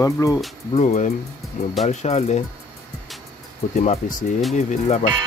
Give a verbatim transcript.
Blou, blou, moi bal chalet. Côté m'a essayé lever là parce